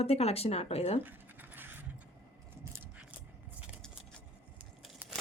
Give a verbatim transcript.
ഇന്നത്തെ കളക്ഷൻ ആട്ടോ ഇത്.